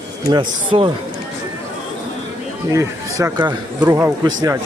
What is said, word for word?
м'ясо і всяка друга вкуснятина.